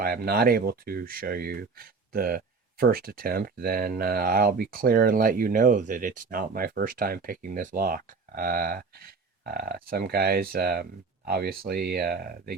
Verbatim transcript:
I am not able to show you the first attempt, then uh, I'll be clear and let you know that it's not my first time picking this lock. Uh, uh, some guys, um, obviously, uh, they